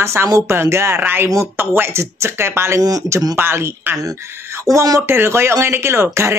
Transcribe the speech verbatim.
Asamu bangga, raimu tuwek jejeg kayak paling jempalian. Uang model koyok ngene iki lho,